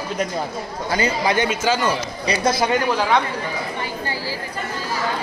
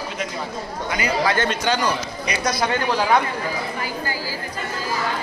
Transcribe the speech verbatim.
धन्यवाद. आणि माझ्या मित्रांनो एकदा सगळ्यांनी बोला राम.